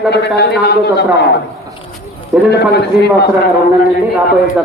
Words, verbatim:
పెట్టాలి నాలుగో దసరా ఎల్లుండపల్లి శ్రీనివాసరావు గారు ఉండండి రాబోయే